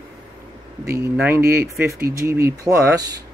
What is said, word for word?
the ninety-eight fifty G B Plus